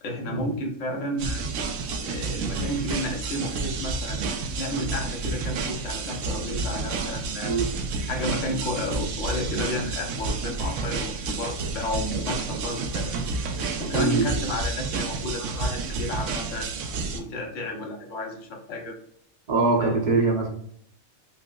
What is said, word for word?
إحنا ممكن فعلًا آآ المكان الكبير نقسّمه بحيث مثلًا نعمل قعدة كده كام كرسي على كام ترابيزة على مثلًا حاجة مكان كو صغير كده بيعمل قهوة وبيرفع عصاير ومشروبات وبتاع وممثل برضه وكمان يخدم على الناس اللي موجودة مثلًا واحد بيلعب مثلًا وتع تعب والّا حاجة وعايز يشرب حاجة. آه، كافيتيريا مثلًا.